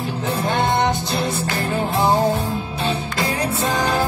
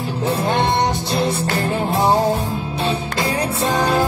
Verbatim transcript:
The life's just coming home.